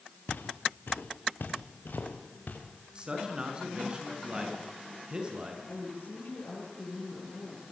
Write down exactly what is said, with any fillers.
Such an observation of life, his life,